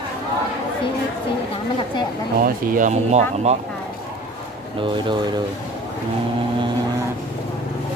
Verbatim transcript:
สีสีน้ำมันถักแซ่บอ๋อสีมุงหมอกกันบ่โดยโดยโดย